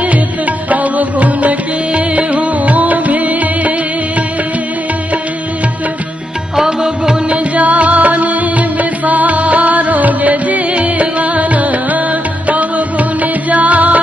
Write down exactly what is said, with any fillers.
अवगुण की हूँ भीख, अवगुण जानी विसारोगे जीवन, अवगुण जानी